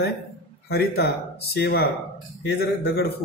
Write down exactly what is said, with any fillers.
हरिता शेवा हे जर दगड